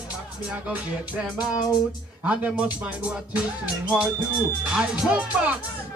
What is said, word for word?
Me I go get them out, and they must mind what teach me how to do. I hope back.